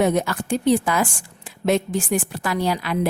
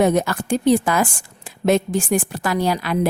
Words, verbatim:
Sebagai aktivitas, baik bisnis pertanian Anda